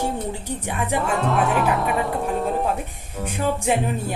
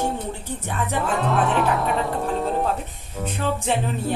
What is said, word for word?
মুরগি যা যা বাজারে টাটকা টাটকা ভালো ভালো পাবে সব যেন নিয়ে